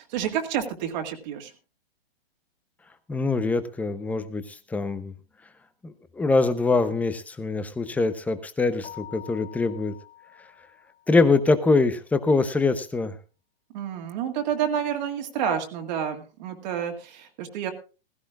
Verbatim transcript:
Слушай, как часто ты их вообще пьешь? Ну, редко, может быть, там, м, раза два в месяц у меня случаются обстоятельства, которые требуют требуют такой такого средства. М, ну, то тогда, наверно, не страшно, да. Это то, что я